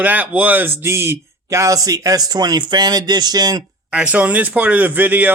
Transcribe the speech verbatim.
That was the Galaxy S twenty Fan Edition. Alright, so in this part of the video,